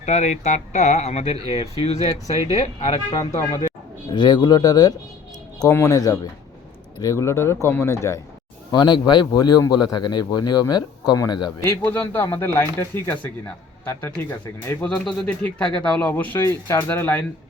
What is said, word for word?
তার এই তারটা আমাদের ফিউজে এক সাইডে, আরেক প্রান্ত আমাদের রেগুলেটরের কমনে যাবে, রেগুলেটরের কমনে যায়। অনেক ভাই ভলিউম বলে থাকেন, এই ভলিউমের কমনে যাবে। এই পর্যন্ত আমাদের লাইনটা ঠিক আছে কিনা, তারটা ঠিক আছে কিনা, এই পর্যন্ত যদি ঠিক থাকে তাহলে অবশ্যই চার্জারের লাইন